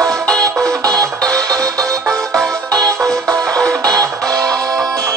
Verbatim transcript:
(no speech)